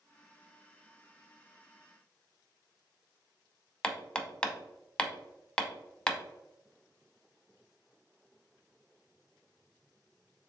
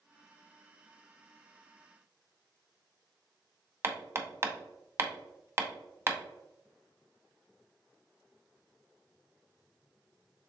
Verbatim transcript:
(no speech)